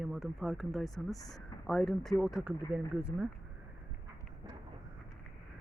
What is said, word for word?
Yapamadım farkındaysanız. Ayrıntıya o takıldı benim gözüme.